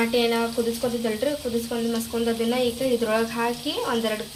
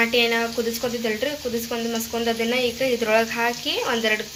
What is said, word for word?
ನಾಟಿ ಏನ ಕುದಿಸ್ಕೊತಿದ್ದಲ್ರಿ ಕುದಿಸ್ಕೊಂಡು ಮಸ್ಕೊಂಡು ಅದನ್ನು ಈಗ ಇದ್ರೊಳಗೆ ಹಾಕಿ ಒಂದೆರಡು